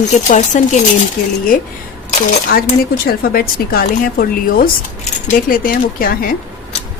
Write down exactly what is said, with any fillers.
उनके पर्सन के नेम के लिए। तो आज मैंने कुछ अल्फ़ाबेट्स निकाले हैं फॉर लियोज, देख लेते हैं वो क्या हैं।